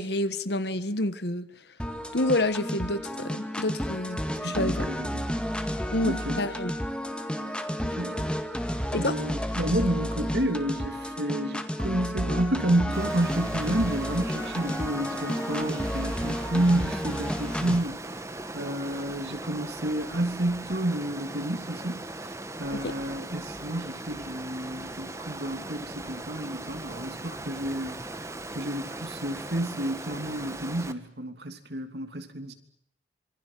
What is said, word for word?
intégré aussi dans ma vie. Donc, euh, donc voilà, j'ai fait d'autres euh, d'autres euh, choses. Mmh. Là, et toi? Moi, de mon côté, euh, j'ai commencé un peu comme toi quand j'étais plus jeune. J'ai commencé assez tôt le tennis aussi. Euh, okay. Et sinon, j'ai fait du sport de cyclocross et notamment. Alors, le sport que j'ai, que j'ai le plus fait, c'est clairement le tennis. J'en ai fait pendant presque, pendant presque dix ans.